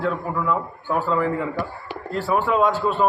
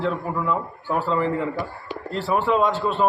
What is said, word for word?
జరుపుకుంటున్నాం సంవత్సరం అయింది కనుక ఈ సంవత్సర వార్షికోత్సవం